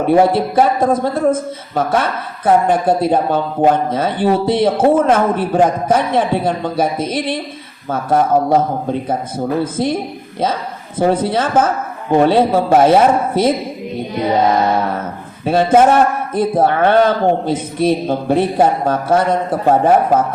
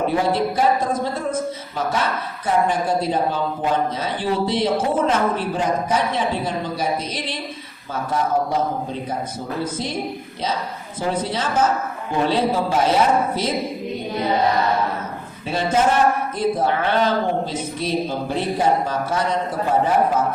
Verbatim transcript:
diwajibkan terus-menerus. Maka karena ketidakmampuannya, yutiqunahu, diberatkannya dengan mengganti ini, maka Allah memberikan solusi, ya. Solusinya apa? Boleh membayar fidyah. Dengan cara it'amu miskin, memberikan makanan kepada fakir.